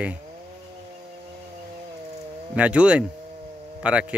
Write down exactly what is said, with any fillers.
me ayuden para que